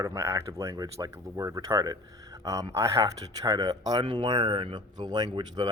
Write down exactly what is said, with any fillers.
of my active language, like the word retarded. Um, I have to try to unlearn the language that